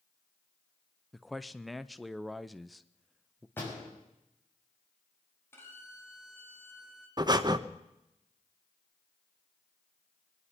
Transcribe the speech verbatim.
the question naturally arises,